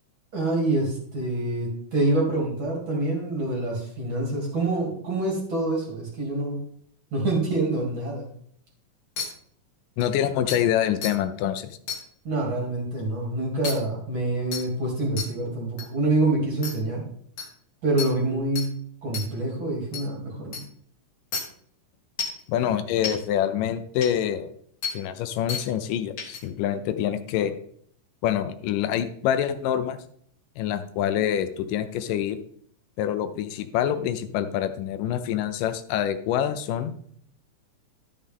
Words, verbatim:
Ah, y este, te iba a preguntar también lo de las finanzas. ¿Cómo, cómo es todo eso? Es que yo no, no entiendo nada. No tienes mucha idea del tema entonces. No, realmente no. Nunca me he puesto a investigar tampoco. Un amigo me quiso enseñar, pero lo vi muy complejo y dije, nada, mejor no. Bueno, eh, realmente finanzas son sencillas. Simplemente tienes que, bueno, l- hay varias normas en las cuales tú tienes que seguir, pero lo principal, lo principal para tener unas finanzas adecuadas son